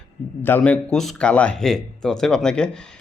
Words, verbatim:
ডাল মে কুছ কালা হে, তো অতএব আপনাকে